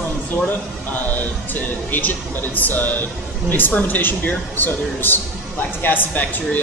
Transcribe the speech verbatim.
from Florida uh, to age it, but it's uh, mixed fermentation beer, so there's lactic acid bacteria